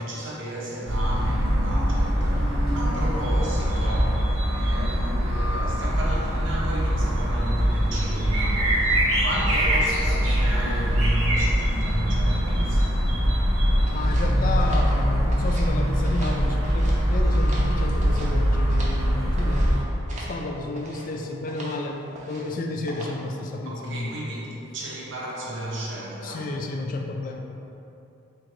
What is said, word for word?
Faccio sapere se ha mancato. A proposito, eh, stiamo parlando di Napoli, non stiamo parlando di Vercellina. Quante cose sta succedendo in città di Pisa? Ma in realtà non so se nella pizza di Napoli c'è più di sono gli stessi, bene o male, quello che siete siete sempre la stessa pizza. Ok, quindi c'è l'imbarazzo della scelta. Sì, sì, non c'è problema.